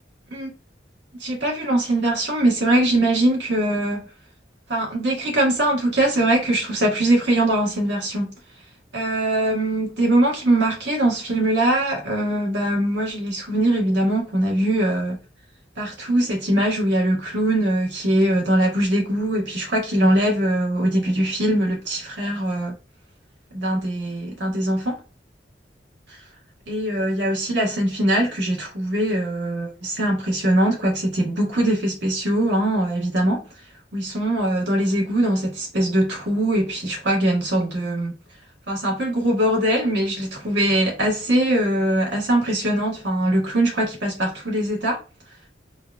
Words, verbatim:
Hmm. J'ai pas vu l'ancienne version, mais c'est vrai que j'imagine que, enfin, décrit comme ça, en tout cas, c'est vrai que je trouve ça plus effrayant dans l'ancienne version. Euh, des moments qui m'ont marqué dans ce film-là, euh, bah, moi j'ai les souvenirs évidemment qu'on a vu euh, partout, cette image où il y a le clown euh, qui est euh, dans la bouche d'égout, et puis je crois qu'il enlève euh, au début du film le petit frère euh, d'un des, d'un des enfants. Et euh, il y a aussi la scène finale que j'ai trouvée euh, assez impressionnante, quoique c'était beaucoup d'effets spéciaux, hein, euh, évidemment, où ils sont euh, dans les égouts, dans cette espèce de trou, et puis je crois qu'il y a une sorte de... Enfin, c'est un peu le gros bordel, mais je l'ai trouvée assez, euh, assez impressionnante. Enfin, le clown, je crois qu'il passe par tous les états.